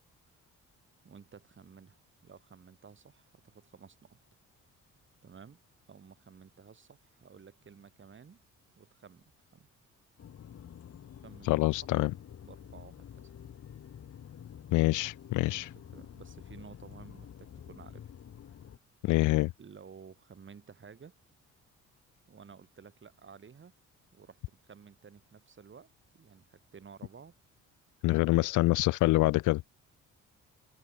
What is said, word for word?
وانت تخمنها، لو خمنتها صح هتاخد خمس نقط. تمام، لو ما خمنتهاش صح هقولك كلمة كمان وتخمن. خمن خلاص تمام بأربعة وهكذا. ماشي ماشي. بس في نقطة مهمة محتاج تكون عارفها. ايه هي؟ لو خمنت حاجة وانا قلت لك لا عليها ورحت مخمن تاني في نفس الوقت، يعني حاجتين ورا بعض، من غير ما استنى الصفة اللي بعد كده.